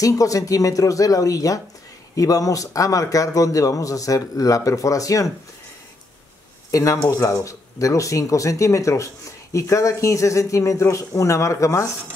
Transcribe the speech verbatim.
cinco centímetros de la orilla y vamos a marcar donde vamos a hacer la perforación en ambos lados de los cinco centímetros, y cada quince centímetros una marca más